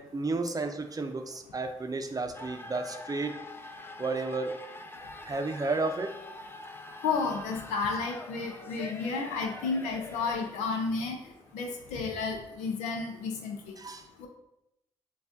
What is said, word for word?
New science fiction books I finished last week, The Straight Whatever. Have you heard of it? Oh, the Starlight Wa- Warrior. I think I saw it on a bestseller listen recently.